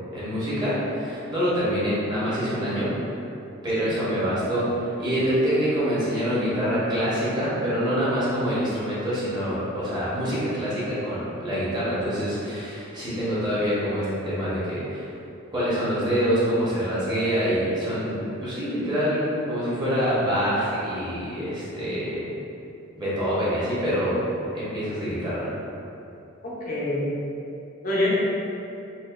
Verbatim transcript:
en música. No lo terminé, nada más hice un año, pero eso me bastó. Y en el técnico me enseñaron guitarra clásica, pero no nada más como el instrumento, sino, o sea, música clásica con la guitarra. Entonces, sí tengo todavía como este tema de que cuáles son los dedos, cómo se rasguea y son, pues sí, literal, como si fuera Bach y este Beethoven y así, pero en piezas de guitarra. Ok. No, yo